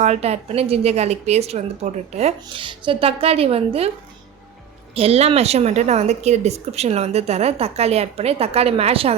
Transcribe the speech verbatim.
Salt add பண்ணி ginger garlic paste வந்து போட்டுட்டு ஸோ தக்காளி வந்து எல்லா மெஷர்மெண்ட்டும் நான் வந்து கீழே டிஸ்கிரிப்ஷனில் வந்து தரேன். தக்காளி ஆட் பண்ணி தக்காளி மேஷ் ஆக